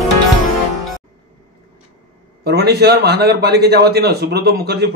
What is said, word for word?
परभणी शहर महानगरपालिकेच्या वतीनं सुब्रतो मुखर्जी